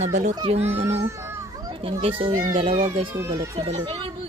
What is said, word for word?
Nabalot yung ano. Yan guys, oh, yung dalawa guys, oh, balot sa balot.